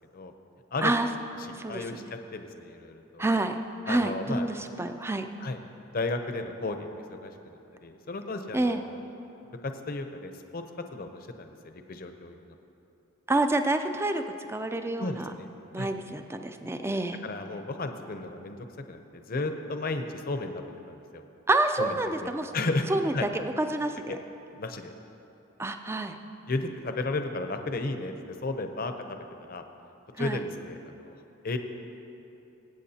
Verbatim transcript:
けど、あるああ、失そうですよね。敗をしちゃってですね、色々と。はい、はい、あの、どんまな失敗を？はい。はい、大学での講義も忙しくなったり、その当時、あええ。の、部活というかね、スポーツ活動もしてたんですよ、陸上競技の。ああ、じゃ、だいぶ体力使われるようなそうですね、はい。毎日だったんですね。だかええ。らもうご飯作んのがめんどくさくなって、ずっと毎日そうめん食べてたんですよ。ああ、そそうめんうなんですか。もう、とうどん。すそうめんはい。だけ、おかずなしで？なしで。あ、はい。茹でて食べられるから楽でいいねっつって、そうめんばっか食べてたら、途中はい。でですね、あの、え